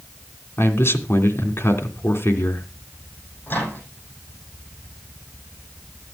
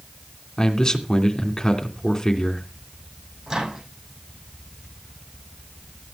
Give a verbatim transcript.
I am disappointed and cut a poor figure.